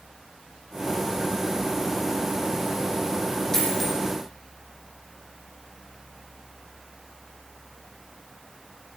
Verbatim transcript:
(no speech)